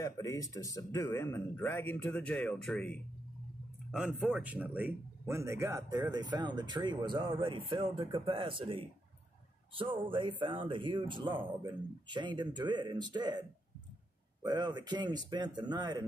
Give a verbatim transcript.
deputies to subdue him and drag him to the jail tree. Unfortunately, when they got there, they found the tree was already filled to capacity. So they found a huge log and chained him to it instead. Well, the king spent the night in